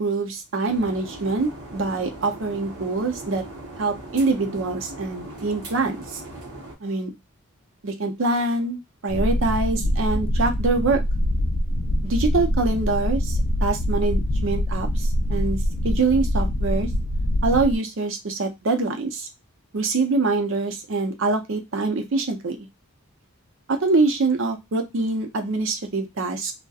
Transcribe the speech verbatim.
improves time management by offering tools that help individuals and team plans. I mean, they can plan, prioritize, and track their work. Digital calendars, task management apps, and scheduling softwares allow users to set deadlines, receive reminders, and allocate time efficiently. Automation of routine administrative tasks